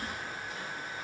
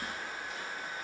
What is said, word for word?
(no speech)